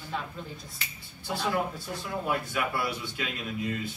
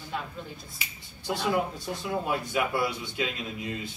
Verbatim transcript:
And that really just... It's also not, it's also not like Zappos was getting in the news